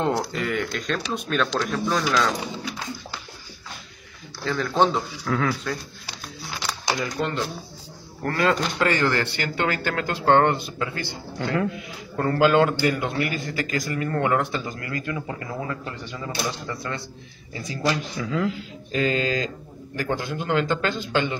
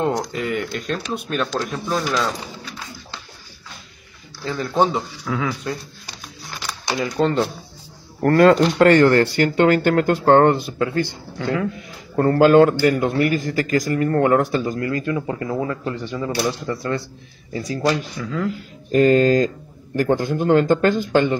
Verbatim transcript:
eh, ejemplos. Mira, por ejemplo, en la en el cóndor, uh-huh. ¿sí? En el cóndor, una, un predio de ciento veinte metros cuadrados de superficie, uh-huh. ¿sí? Con un valor del dos mil diecisiete que es el mismo valor hasta el dos mil veintiuno, porque no hubo una actualización de los valores catastrales en cinco años, uh-huh. eh, de cuatrocientos noventa pesos para el dos